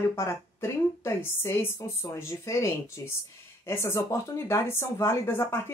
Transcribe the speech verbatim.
para trinta e seis funções diferentes. Essas oportunidades são válidas a partir